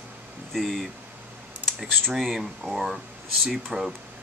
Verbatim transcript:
the Extreme or C probe